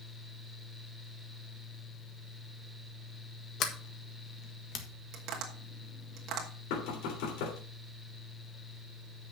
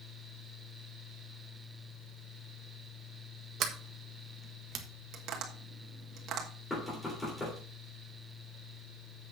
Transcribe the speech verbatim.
(no speech)